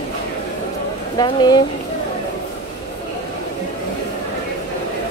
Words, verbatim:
Dami.